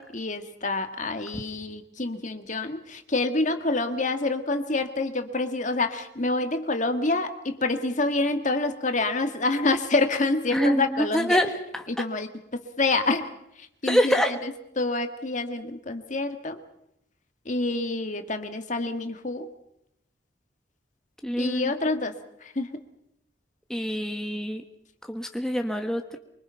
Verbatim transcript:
y está ahí Kim Hyun Jong, que él vino a Colombia a hacer un concierto y yo preciso, o sea, me voy de Colombia y preciso vienen todos los coreanos a hacer conciertos a Colombia. Y yo, maldita sea, Kim Hyun Jong estuvo aquí haciendo un concierto. Y también está Lee Min Ho y otros dos. ¿Y cómo es que se llama el otro?